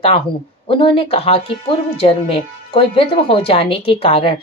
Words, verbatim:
हूँ। उन्होंने कहा कि पूर्व जन्म में कोई विधवा हो जाने के कारण